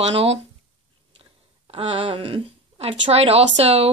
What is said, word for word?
funnel. Um, I've tried also